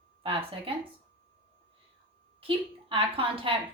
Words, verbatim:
Five seconds. Keep eye contact